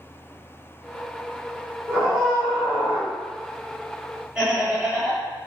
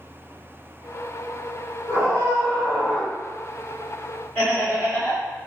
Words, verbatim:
(no speech)